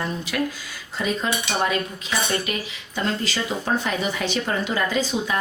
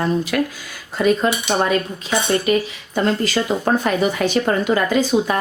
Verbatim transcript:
છે। ખરેખર સવારે ભૂખ્યા પેટે તમે પીશો તો પણ ફાયદો થાય છે, પરંતુ રાત્રે સૂતા